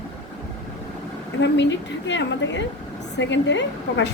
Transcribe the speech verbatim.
এবার মিনিটটাকে আমাদেরকে সেকেন্ডে প্রকাশ